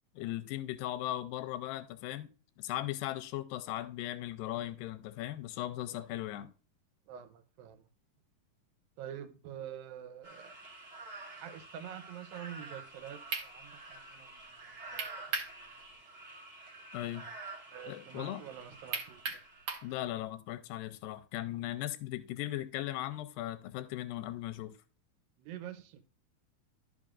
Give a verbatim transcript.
التيم بتاعه بقى بره بقى، انت فاهم، ساعات بيساعد الشرطة، ساعات بيعمل جرائم كده، انت فاهم، بس هو مسلسل حلو يعني. فاهمك فاهمك. طيب آه، ح- استمعت مثلا مسلسلات عندك مثلا زي قصص النيل؟ ايوه. آه، أه، استمعته والله. ولا ما استمعتوش ده؟ لا لا لا، ما اتفرجتش عليه بصراحة، كان ناس بت- كتير بتتكلم عنه فاتقفلت منه من قبل ما اشوف. ليه بس؟